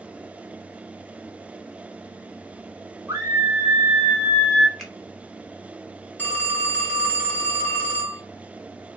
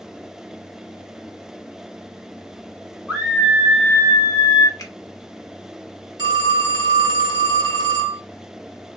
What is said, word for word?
(no speech)